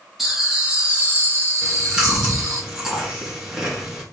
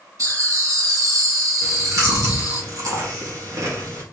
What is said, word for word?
(no speech)